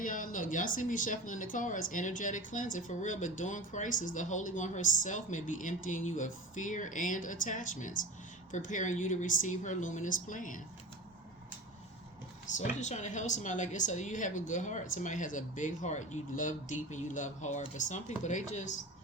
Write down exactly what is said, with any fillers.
Y'all look, y'all see me shuffling the cards. Energetic cleansing for real, but during crisis, the Holy One herself may be emptying you of fear and attachments, preparing you to receive her luminous plan. So I'm just trying to help somebody. Like it's a, you have a good heart. Somebody has a big heart. You love deep and you love hard. But some people, they just,